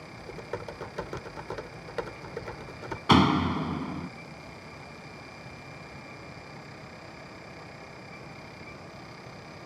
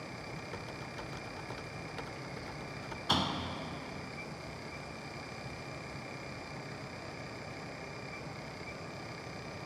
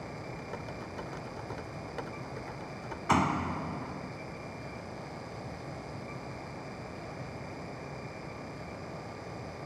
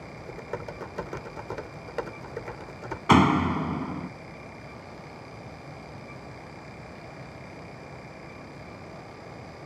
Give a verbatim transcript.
(no speech)